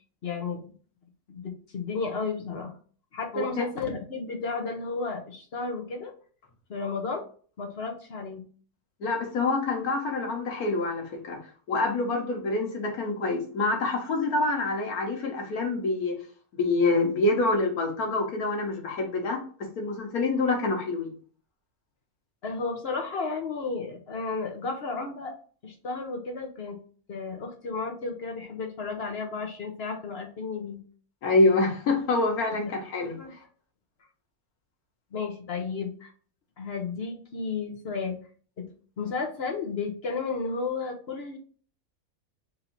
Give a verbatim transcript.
يعني بتشدني قوي بصراحة. حتى هو كان المسلسل الأخير بتاعه ده اللي هو اشتهر وكده في رمضان ما اتفرجتش عليه. لا بس هو كان جعفر العمدة حلو على فكرة، وقبله برضو البرنس ده كان كويس، مع تحفظي طبعا عليه عليه في الافلام بي بي بيدعو للبلطجة وكده، وانا مش بحب ده، بس المسلسلين دول كانوا حلوين. هو بصراحة يعني آه، جعفر العمدة اشتهر وكده، كانت آه، أختي ومامتي وكده بيحبوا يتفرجوا عليه أربعة وعشرين ساعة، كانوا عارفيني بيه. ايوه هو فعلا كان حلو. ماشي طيب. هديكي سؤال. مسلسل بيتكلم ان هو كل